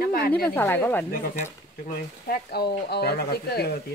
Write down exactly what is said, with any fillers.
นี่เป็นสาหร่ายก็หวานนี่ก็แพ็คแพ็คเลยแพ็คเอาเอาสติ๊กเกอร์